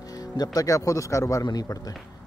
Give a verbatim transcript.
जब तक कि आप खुद उस कारोबार में नहीं पड़ते।